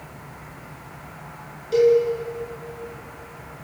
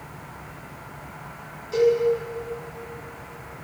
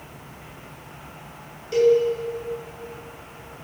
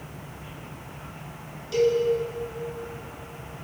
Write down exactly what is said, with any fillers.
(no speech)